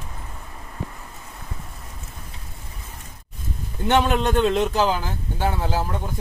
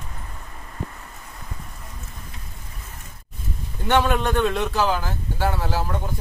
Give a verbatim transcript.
ഇന്ന് നമ്മളുള്ളത് വെള്ളൂർക്കാവാണ്. എന്താണെന്നല്ല, നമ്മുടെ കുറച്ച്